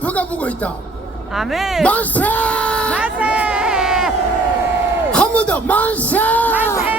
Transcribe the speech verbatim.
F가 보고 있다. 아멘. 만세! 만세! 한 번 더 만세! 만세!